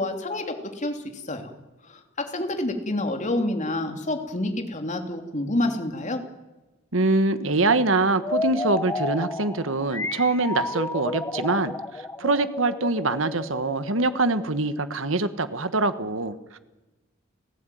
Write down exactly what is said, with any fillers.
창의력도 키울 수 있어요. 학생들이 느끼는 어려움이나 수업 분위기 변화도 궁금하신가요? 음, 에이아이나 코딩 수업을 들은 학생들은 처음엔 낯설고 어렵지만 프로젝트 활동이 많아져서 협력하는 분위기가 강해졌다고 하더라고.